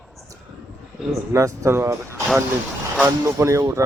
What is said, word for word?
નાસ્તાનું આ સાંજની સાંજનું પણ એવું